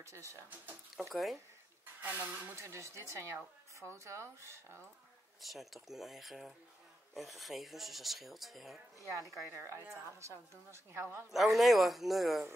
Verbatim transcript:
ertussen. Oké. Okay. En dan moeten dus, dit zijn jouw foto's. Zo. Het zijn toch mijn eigen gegevens, dus dat scheelt. Ja, ja, die kan je eruit halen, zou ik doen als ik jou had. Maar... Oh nee hoor, nee hoor.